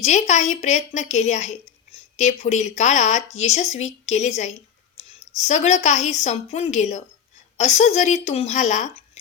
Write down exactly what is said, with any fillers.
जे काही प्रयत्न केले आहेत ते पुढील काळात यशस्वी केले जाईल. सगळं काही संपून गेलं असं जरी तुम्हाला